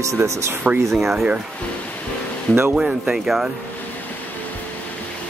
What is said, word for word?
So this is freezing out here. No wind, thank God.